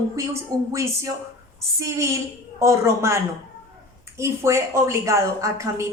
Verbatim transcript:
un juicio, un juicio civil o romano, y fue obligado a caminar